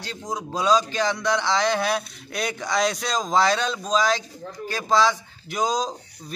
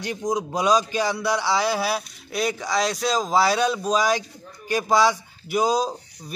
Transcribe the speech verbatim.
Ghazipur block के अंदर आए हैं एक ऐसे वायरल बॉय के पास जो